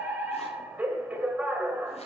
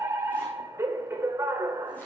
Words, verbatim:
This is a fire alarm.